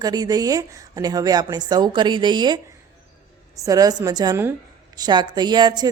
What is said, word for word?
કરી દઈએ અને હવે આપણે સર્વ કરી દઈએ। સરસ મજાનું શાક તૈયાર છે।